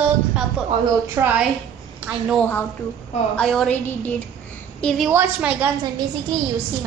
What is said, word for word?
I will try. I know how to. Oh. I already did. If you watch my guns, and basically you see